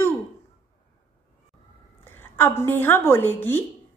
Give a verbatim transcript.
अब नेहा बोलेगी